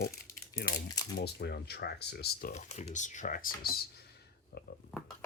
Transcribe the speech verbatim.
you know, mostly on Traxxas stuff, because Traxxas uh,